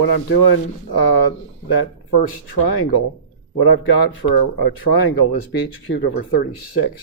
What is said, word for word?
When I'm doing uh, that first triangle, what I've got for a, a triangle is b h cubed over thirty-six.